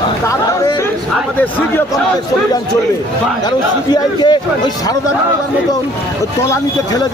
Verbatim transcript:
তারপরে আমাদের সিডিও কমপ্লেক্স অভিযান চলবে, কারণ সিবিআইকে ওই সারদা মতন তলানিতে ঠেলে